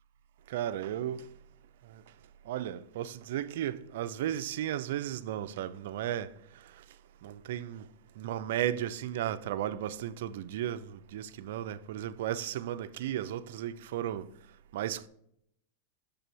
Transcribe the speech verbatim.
Cara, eu. Olha, posso dizer que às vezes sim, às vezes não, sabe? Não é. Não tem uma média assim, ah, trabalho bastante todo dia, dias que não, né? Por exemplo, essa semana aqui, as outras aí que foram mais